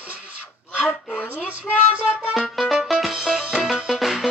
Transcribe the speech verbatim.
हर कोई इसमें आ जाता है।